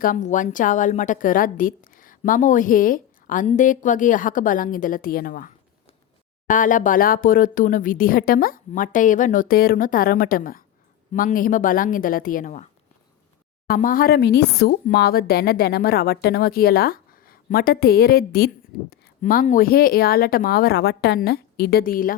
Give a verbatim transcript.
පිරිමිකම් වංචාවල් මට කරද්දිත් මම ඔහේ අන්ධෙක් වගේ අහක බලන් ඉඳලා තියෙනවා. ඔයාලා බලාපොරොත්තු වුණු විදිහටම මට ඒව නොතේරුණු තරමටම මං එහෙම බලන් ඉඳලා තියෙනවා. සමහර මිනිස්සු මාව දැන දැනම රවට්ටනවා කියලා මට තේරෙද්දිත් මං ඔහේ එයාලට මාව රවට්ටන්න ඉඩ දීලා